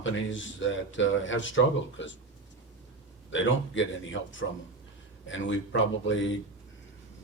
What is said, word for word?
companies that uh, have struggled because they don't get any help from them. And we probably